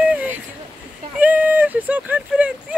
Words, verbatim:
Yeah, she's so confident. Yeah.